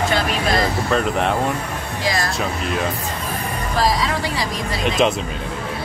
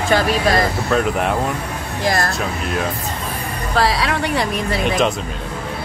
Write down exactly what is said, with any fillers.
chubby, but yeah, compared to that one, yeah, it's chunky, yeah. But I don't think that means anything. It doesn't mean anything.